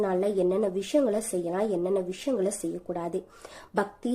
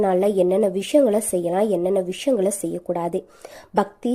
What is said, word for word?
நாள்ல என்னென்ன விஷயங்களை செய்யலாம், என்னென்ன விஷயங்களை செய்யக்கூடாது, பக்தி